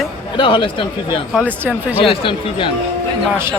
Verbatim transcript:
এটা Holstein Friesian Holstein Friesian Holstein Friesian মাশাআল্লাহ।